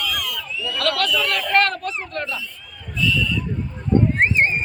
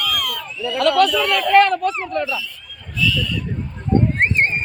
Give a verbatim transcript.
அந்த போஸ்ட்